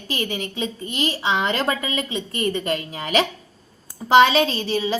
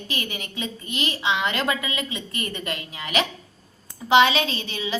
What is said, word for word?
ചെയ്തതിന് ക്ലിക്ക് ഈ ആരോ ബട്ടണിൽ ക്ലിക്ക് ചെയ്ത് കഴിഞ്ഞാൽ പല രീതിയിലുള്ള